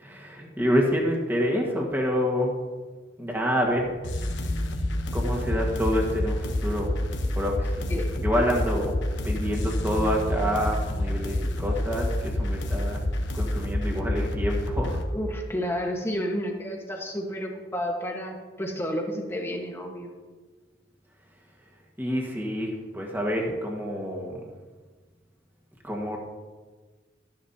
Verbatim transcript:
Y recién me enteré de eso, pero ya a ver cómo se da todo esto en un futuro próximo. Igual ando vendiendo todo acá, muebles y cosas, que eso me está consumiendo igual el tiempo. Uf, claro, sí, yo me imagino que debe estar súper ocupado para pues todo lo que se te viene, obvio. Y sí, pues a ver cómo, cómo